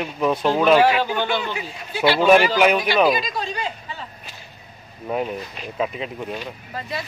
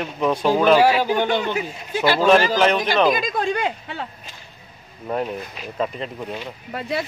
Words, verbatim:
सबुडा सबुडा reply होची ना नहीं नहीं काटी काटी करियो बरा बजाज